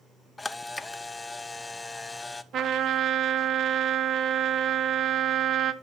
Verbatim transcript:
(no speech)